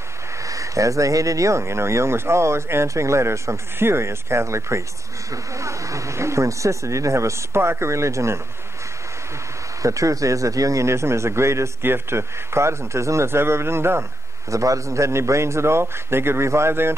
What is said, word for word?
As they hated Jung. You know, Jung was always answering letters from furious Catholic priests who insisted he didn't have a spark of religion in him. The truth is that Jungianism is the greatest gift to Protestantism that's ever been done. If the Protestants had any brains at all, they could revive their